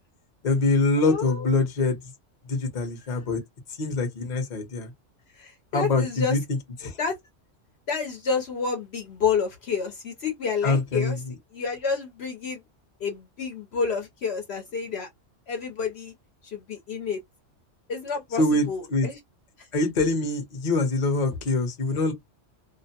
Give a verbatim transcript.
There'll be a lot of bloodshed digitally, sha, but it, it seems like a nice idea. How That about is you? Do you just think it? that that is just one big ball of chaos. You think we are I'm like telling chaos? you. You are just bringing a big bowl of chaos and saying that everybody should be in it. It's not So wait, possible. wait. Are you telling me you as a lover of chaos, you would not?